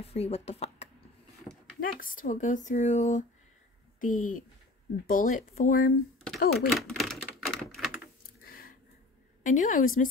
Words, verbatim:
free what the fuck. Next, we'll go through the bullet form. Oh, wait. I knew I was missing